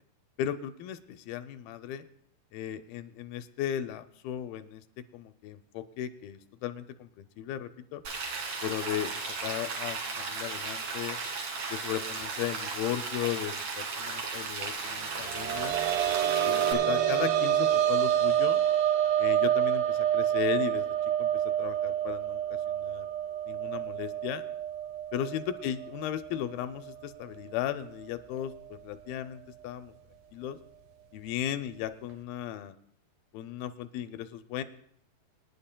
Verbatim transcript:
Pero creo que en especial mi madre, eh, en en este lapso o en este como que enfoque que es totalmente comprensible, repito, pero de sacar a su familia adelante, de sobreponerse al divorcio, de buscar como una estabilidad económica a ellos, como que ta cada quien se enfocó a lo suyo, eh, yo también empecé a crecer y desde chico empecé a trabajar para no ocasionar ninguna molestia, pero siento que una vez que logramos esta estabilidad, en donde ya todos, pues, relativamente estábamos tranquilos y bien, y ya con una con una fuente de ingresos buena